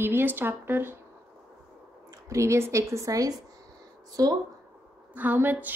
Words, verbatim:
previous chapter, previous exercise. So how much